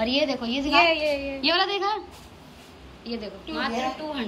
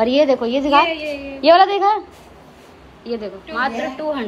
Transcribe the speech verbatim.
और ये देखो ये दिखा, ये, ये, ये, ये वाला देखा, ये देखो मात्र टू हंड्रेड।